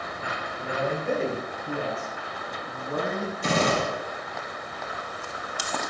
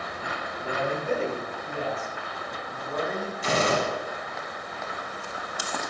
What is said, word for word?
Very big, yes. Very big.